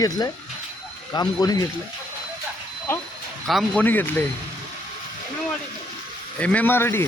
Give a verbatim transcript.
घेतलंय काम कोणी घेतलंय काम कोणी घेतलंय एम एम आर डी